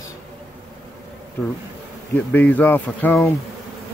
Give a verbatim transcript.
to get bees off a comb.